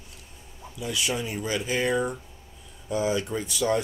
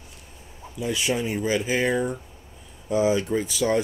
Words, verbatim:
Nice shiny red hair. Uh, great size.